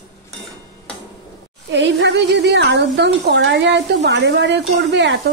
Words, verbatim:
এইভাবে যদি আলুর দম করা যায় তো বারে বারে করবে, এত